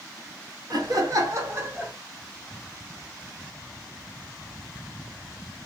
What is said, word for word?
(no speech)